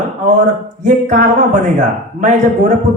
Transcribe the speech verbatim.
और ये कारवां बनेगा। मैं जब गोरखपुर